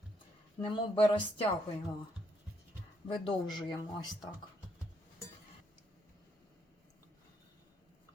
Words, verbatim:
немов би розтягуємо, видовжуємо ось так.